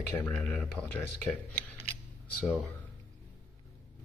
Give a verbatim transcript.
camera, and I apologize. Okay, so